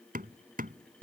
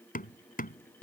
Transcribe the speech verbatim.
(no speech)